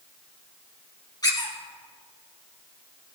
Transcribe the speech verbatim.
(no speech)